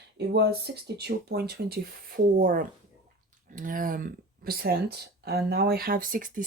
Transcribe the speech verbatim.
It was sixty-two point two four um, percent, and now I have sixty